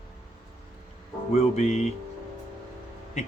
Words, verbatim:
will be